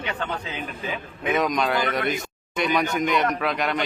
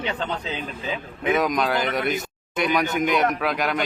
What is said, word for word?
సమస్య ఏంటంటే ఏదో మన ఏదో మంచిది ప్రకారం